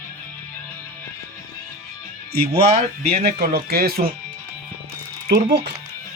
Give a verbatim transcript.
Igual viene con lo que es un turbo